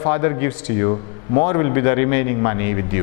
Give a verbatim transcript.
Father gives to you, more will be the remaining money with you.